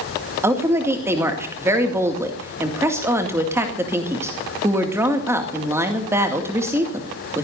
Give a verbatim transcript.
Out from the gate they marched, very boldly, and pressed on to attack the Pinkies, who were drawn up in line of battle to receive them, with